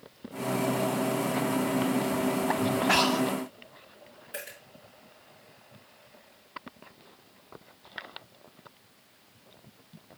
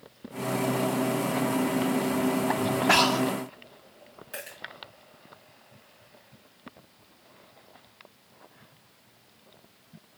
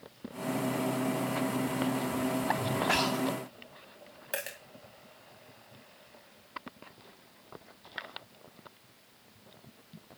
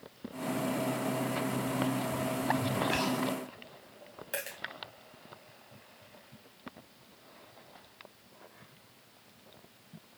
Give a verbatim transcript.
(no speech)